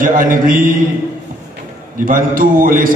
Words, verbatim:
Kerajaan negeri dibantu oleh